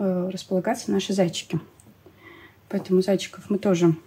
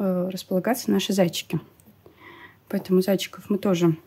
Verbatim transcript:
располагаться наши зайчики. Поэтому зайчиков мы тоже